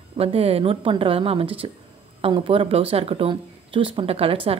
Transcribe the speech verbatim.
வந்து நோட் பண்ணுற விதமாக அமைஞ்சிச்சு. அவங்க போகிற ப்ளவுஸாக இருக்கட்டும், சூஸ் பண்ணுற கலர்ஸாக